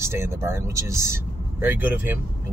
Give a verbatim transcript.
stay in the barn, which is very good of him.